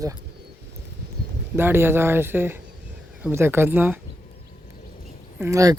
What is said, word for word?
દાડિયા જાય છે બધા ઘરના